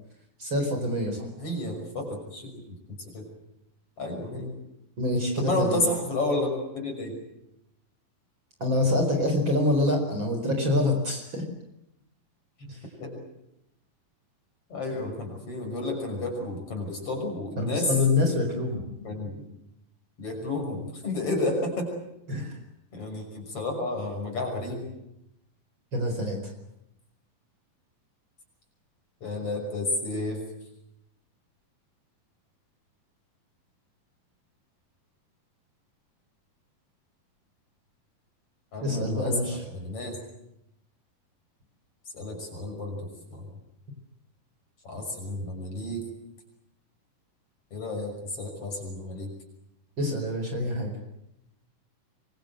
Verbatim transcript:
السنة الفاطمية صح؟ هي فترة الشتاء اللي كنت سافرت. ايوه هي. ماشي طب كده ما انا قلت تمام. صح في الاول الدنيا دي. أنا سألتك آخر كلام ولا لأ؟ أنا ما قلتلكش غلط. ايوه كانوا في بيقول لك كانوا بياكلوا كانوا بيصطادوا كانوا بيصطادوا الناس الناس وياكلوهم. كانوا بياكلوهم ده ايه ده؟ يعني بصراحة مجال غريب. كده ثلاثة. ثلاثة صفر. أنا اسأل بقى يا باشا. بسأل الناس. أسألك سؤال برضه في في عصر المماليك. إيه رأيك أسألك في عصر المماليك؟ اسأل يا باشا أي حاجة.